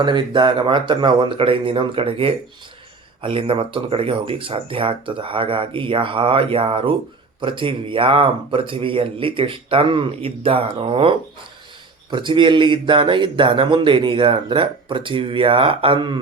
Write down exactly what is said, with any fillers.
ಸ್ಥಾನವಿದ್ದಾಗ ಮಾತ್ರ ನಾವು ಒಂದು ಕಡೆಯಿಂದ ಇನ್ನೊಂದು ಕಡೆಗೆ, ಅಲ್ಲಿಂದ ಮತ್ತೊಂದು ಕಡೆಗೆ ಹೋಗ್ಲಿಕ್ಕೆ ಸಾಧ್ಯ ಆಗ್ತದೆ. ಹಾಗಾಗಿ ಯಹ ಯಾರು ಪೃಥಿವ್ಯಾಂ ಪೃಥಿವಿಯಲ್ಲಿ ತಿಷ್ಟನ್ ಇದ್ದಾನೋ, ಪೃಥಿವಿಯಲ್ಲಿ ಇದ್ದಾನ ಇದ್ದಾನ ಮುಂದೇನೀಗ ಅಂದ್ರೆ ಪೃಥಿವ್ಯಾ ಅನ್